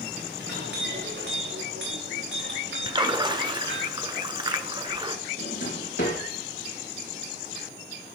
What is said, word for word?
(no speech)